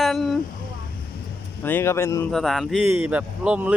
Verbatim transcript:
อันนี้ก็เป็นสถานที่แบบร่มรื่น